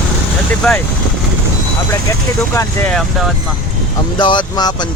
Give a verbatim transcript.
સંદીપભાઈ, આપણે કેટલી દુકાન છે અમદાવાદમાં? અમદાવાદમાં